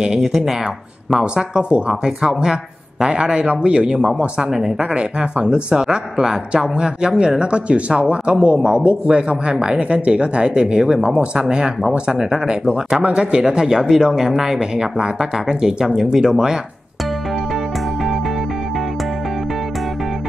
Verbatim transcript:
nhẹ như thế nào, màu sắc có phù hợp hay không ha. Đấy, ở đây Long ví dụ như mẫu màu xanh này này rất là đẹp ha, phần nước sơn rất là trong ha, giống như là nó có chiều sâu á. Có mua mẫu bút V không hai bảy này các anh chị có thể tìm hiểu về mẫu màu xanh này ha, mẫu màu xanh này rất là đẹp luôn á. Cảm ơn các chị đã theo dõi video ngày hôm nay và hẹn gặp lại tất cả các anh chị trong những video mới ạ.